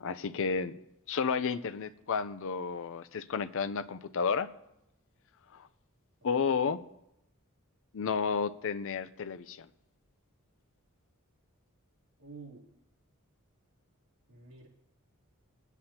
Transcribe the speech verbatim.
Así que solo haya internet cuando estés conectado en una computadora o no tener televisión. Uh, mira,